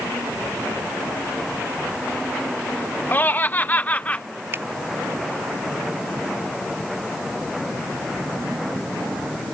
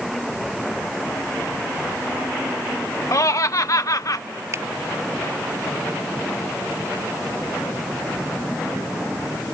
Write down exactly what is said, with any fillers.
(no speech)